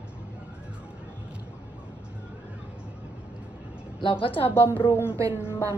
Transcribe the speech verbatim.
เราก็จะบำรุงเป็นบาง